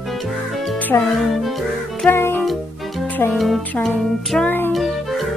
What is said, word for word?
Train, train, train, train, train.